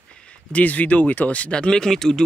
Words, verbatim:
this video with us that make me to do